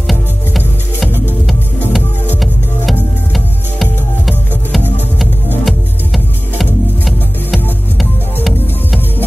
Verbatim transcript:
(no speech)